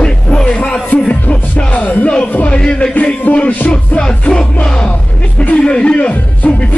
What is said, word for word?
Big Boy hart so wie Kopfstahl. Lauf frei in der Gegend, wo du Schutz hast. Guck mal, ich bin wieder hier, so wie